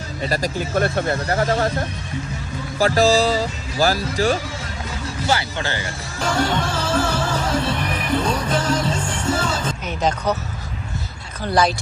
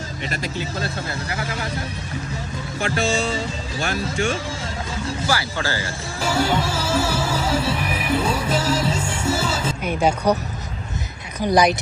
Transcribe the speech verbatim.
এটাতে ক্লিক করলে ছবি আছে। দেখা দেখা আছে photo one two five photo হয়ে গেছে। এই দেখো এখন লাইট